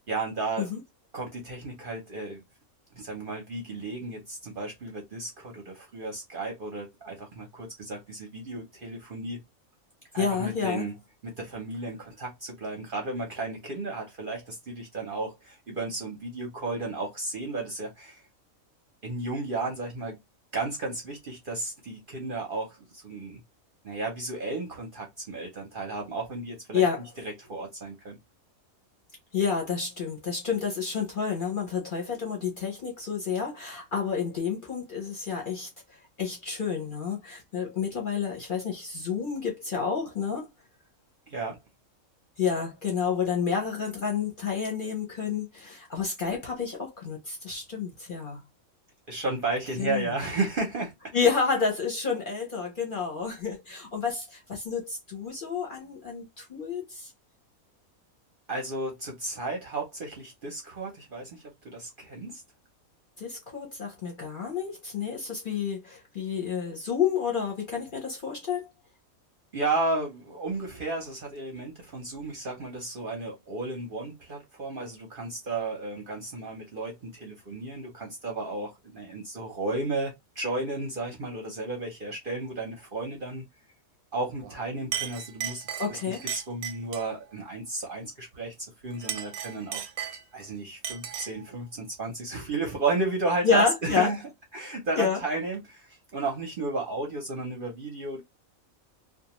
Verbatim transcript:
Ja, und da Mhm. kommt die Technik halt, äh, sagen wir mal, wie gelegen, jetzt zum Beispiel über Discord oder früher Skype oder einfach mal kurz gesagt diese Videotelefonie, einfach Ja, mit ja. den mit der Familie in Kontakt zu bleiben. Grade wenn man kleine Kinder hat vielleicht, dass die dich dann auch über so 'n Videocall dann auch sehen, weil das ja in jungen Jahren, sage ich mal, ganz, ganz wichtig, dass die Kinder auch so 'n, na ja, visuellen Kontakt zum Elternteil haben, auch wenn die jetzt vielleicht Ja. nicht direkt vor Ort sein können. Ja, das stimmt. Das stimmt, das ist schon toll, ne? Man verteufelt immer die Technik so sehr, aber in dem Punkt ist es ja echt echt schön, ne? Mi mittlerweile ich weiß nicht, Zoom gibt's ja auch, ne? Ja. Ja, genau, wo dann mehrere dran teilnehmen können. Aber Skype habe ich auch genutzt, das stimmt, ja. Ist schon 'n Weilchen her, Genau. ja. Ja, das ist schon älter, genau. Und was was nutzt du so an an Tools? Also, zurzeit hauptsächlich Discord. Ich weiß nicht, ob du das kennst? Discord sagt mir gar nichts. Ne, ist das wie wie, äh, Zoom oder wie kann ich mir das vorstellen? Ja, ungefähr. Also, es hat Elemente von Zoom. Ich sage mal, das ist so eine All-in-One-Plattform. Also, du kannst da, ähm, ganz normal mit Leuten telefonieren. Du kannst aber auch, na ja, in so Räume joinen, sage ich mal, oder selber welche erstellen, wo deine Freunde dann auch mit teilnehmen können. Also, du musst jetzt bist nicht Okay. gezwungen, nur 'n Eins-zu-eins-Gespräch zu führen, sondern da können dann auch, weiß ich nicht, fünfzehn, fünfzehn, zwanzig, so viele Freunde, wie du halt Ja, hast, ja. daran Ja. teilnehmen. Und auch nicht nur über Audio, sondern über Video.